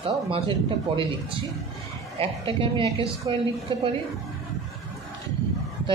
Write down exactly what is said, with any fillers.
তাও মাঝেরটা পরে লিখছি। একটাকে আমি এক স্কোয়ার লিখতে পারি,